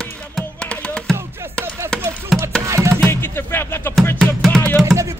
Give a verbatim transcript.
need, I'm on riot. So dressed up, that's what to attire. Yeah, get the rap like a Prince of Fire.